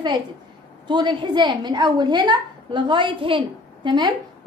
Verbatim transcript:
فاتت طول الحزام من اول هنا لغايه هنا، تمام.